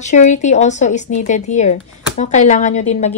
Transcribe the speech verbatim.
Maturity also is needed here. No, kailangan nyo din maging